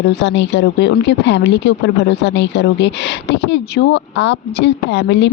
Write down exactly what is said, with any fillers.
भरोसा नहीं करोगे, उनके फैमिली के ऊपर भरोसा नहीं करोगे। देखिए जो आप जिस फैमिली